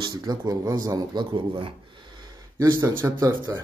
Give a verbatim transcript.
İstiqlər qoyulğan, zamitlər qoyulğan. Gerçəkdən çət tərəfdə